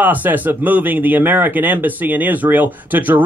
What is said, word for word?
process of moving the American embassy in Israel to Jerusalem.